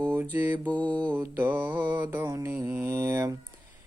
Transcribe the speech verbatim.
যে বুদ্ধ ধনে